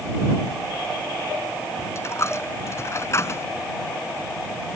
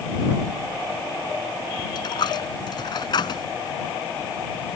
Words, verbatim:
(no speech)